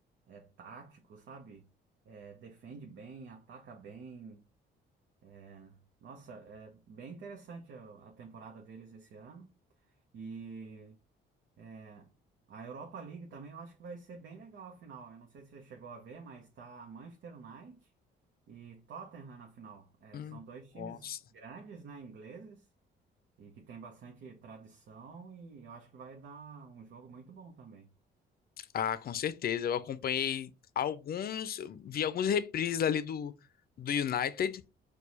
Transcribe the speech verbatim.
é tático, sabe? É, defende bem, ataca bem. É, nossa, é bem interessante a, a temporada deles esse ano. E é, a Europa League também eu acho que vai ser bem legal a final. Eu não sei se você chegou a ver, mas tá Manchester United e Tottenham na final. É, são Hum, dois times nossa. grandes, né, ingleses, e que tem bastante tradição e eu acho que vai dar um jogo muito bom também. Ah, com certeza. Eu acompanhei alguns, vi alguns reprises ali do, do United.